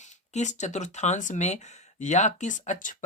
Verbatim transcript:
किस चतुर्थांश में या किस अक्ष